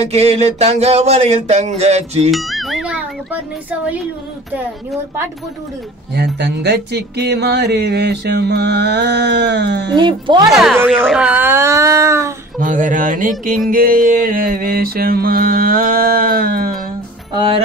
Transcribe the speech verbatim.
கேளு தங்க வளையல் தங்கச்சி. அங்க பாரு நைசா வழியில் விழுத்த. நீ ஒரு பாட்டு போட்டு விடு. என் தங்கச்சிக்கு மாறி வேஷமா நீ போடா. மகாராணிக்கு இங்கே ஏழ வேஷமா.